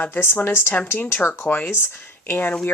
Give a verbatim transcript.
Uh, this one is Tempting Turquoise, and we are